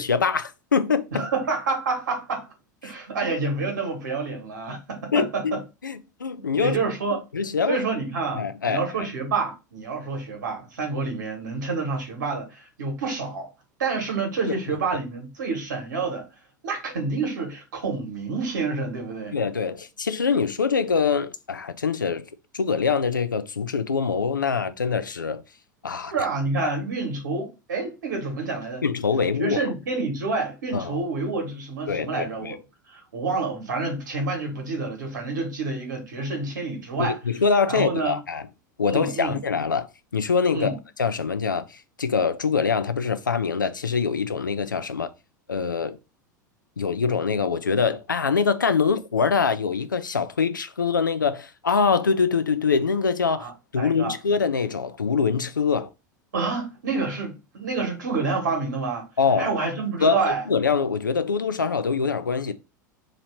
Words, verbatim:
学霸。哎呀，也没有那么不要脸啦。你也就是说，所以说你看啊，你要说学霸，你要说学霸，三国里面能称得上学霸的有不少，但是呢，这些学霸里面最闪耀的，那肯定是孔明先生，对不对？对对，其实你说这个啊，真是诸葛亮的这个足智多谋，那真的是啊。是啊，你看运筹，哎，那个怎么讲来着？运筹帷幄，决胜千里之外，运筹帷幄之什么什么来着？我。我忘了，反正前半句不记得了，就反正就记得一个决胜千里之外。你说到这个，哎，我都想起来了。你说那个叫什么叫这个诸葛亮，他不是发明的？其实有一种那个叫什么，呃，有一种那个，我觉得，哎呀，那个干农活的有一个小推车，那个啊，对对对对对，那个叫独轮车的那种独轮车。啊，那个是那个是诸葛亮发明的吗？哦，哎，我还真不知道哎。诸葛亮，我觉得多多少少都有点关系。